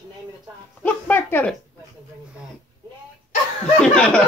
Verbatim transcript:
Name of the top. Look back at it.